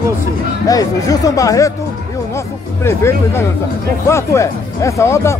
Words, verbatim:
Você. É isso, o Gilson Barreto e o nosso prefeito. O fato é, essa obra